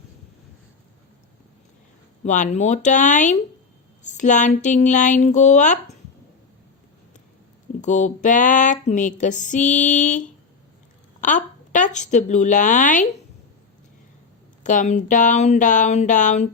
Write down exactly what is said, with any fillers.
One more time. Slanting line, go up. Go back, make a C. Up, touch the blue line. Come down, down, down.